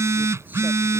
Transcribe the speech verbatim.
Shut